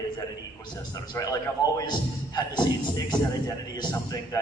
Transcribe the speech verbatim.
identity ecosystems, right? Like I've always had this instinct that identity is something that